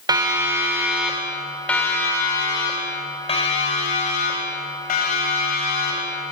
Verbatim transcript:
(no speech)